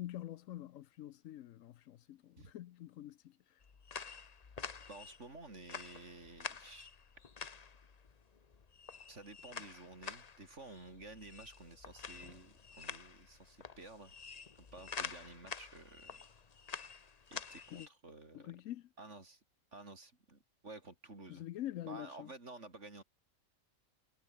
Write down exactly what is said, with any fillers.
Bunker Lensois va influencer, euh, va influencer ton, ton pronostic? Bah, en ce moment, on est... Ça dépend des journées. Des fois, on gagne des matchs qu'on est censé, qu'on est censé perdre. Comme par exemple, le dernier match euh, était contre... Euh... Contre qui? Ah non, ah non, c'est... Ouais, contre Toulouse. Vous avez gagné le dernier bah, match. En hein. fait, non, on n'a pas gagné.